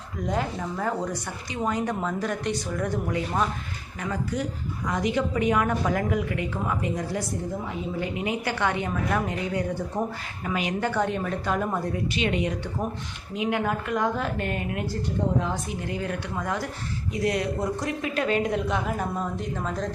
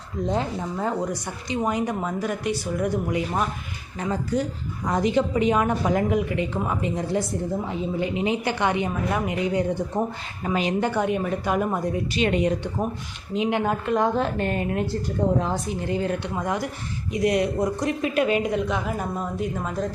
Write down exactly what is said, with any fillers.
நம்ம ஒரு சக்தி வாய்ந்த மந்திரத்தை சொல்கிறது மூலயமா நமக்கு அதிகப்படியான பலன்கள் கிடைக்கும் அப்படிங்கிறதுல சிறிதும் ஐயமில்லை. நினைத்த காரியமெல்லாம் நிறைவேறதுக்கும் நம்ம எந்த காரியம் எடுத்தாலும் அது வெற்றி அடையிறதுக்கும் நீண்ட நாட்களாக நினைச்சிட்ருக்க ஒரு ஆசை நிறைவேறதுக்கும், அதாவது இது ஒரு குறிப்பிட்ட வேண்டுதலுக்காக நம்ம வந்து இந்த மந்திரத்தை